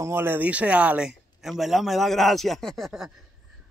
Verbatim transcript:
Como le dice Ale, en verdad me da gracia.